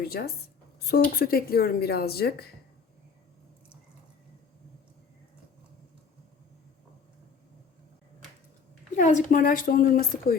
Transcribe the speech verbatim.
koyacağız. Soğuk süt ekliyorum birazcık. Birazcık Maraş dondurması koyuyorum.